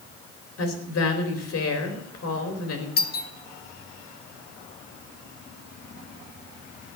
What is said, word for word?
As Vanity Fair, Paul, did any